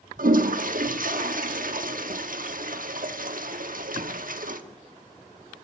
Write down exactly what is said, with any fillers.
(no speech)